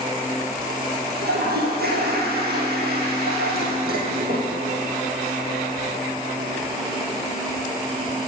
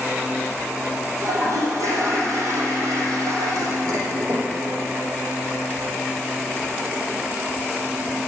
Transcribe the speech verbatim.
(no speech)